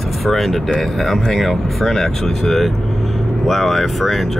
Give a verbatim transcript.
a friend today. I'm hanging out with a friend actually today. Wow, I have friends.